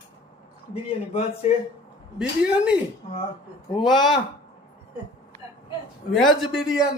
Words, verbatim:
બિરયાની ભાત છે. બિરયાની? હા. વાહ, વેજ બિરયાની.